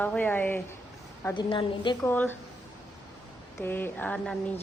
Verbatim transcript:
ਹੋਇਆ ਏ ਅੱਜ ਨਾਨੀ ਦੇ ਕੋਲ ਤੇ ਆ ਨਾਨੀ